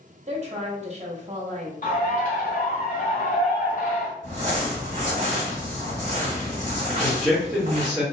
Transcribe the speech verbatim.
They're trying to show full life. Objective necessity.